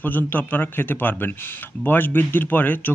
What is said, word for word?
পর্যন্ত আপনারা খেতে পারবেন। বয়স বৃদ্ধির পরে